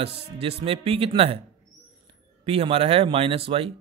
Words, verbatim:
जिसमें p कितना है, p हमारा है माइनस वाई